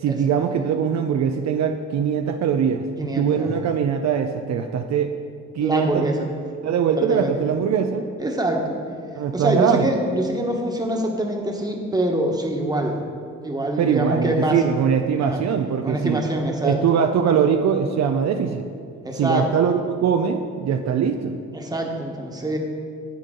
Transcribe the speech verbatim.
Si digamos que tú te comes una hamburguesa y tenga quinientas calorías, quinientas. Tú en una caminata de esas te gastaste quinientas, la hamburguesa. De vuelta te gastaste la hamburguesa. Exacto. O sea, yo sé, que, yo sé que no funciona exactamente así, pero sí, igual. Igual, pero digamos igual, que es básico. Con estimación. Porque con estimación, si exacto. Es tu gasto calórico, se llama déficit. Exacto. Si ya está lo que comes, ya está listo. Exacto, entonces...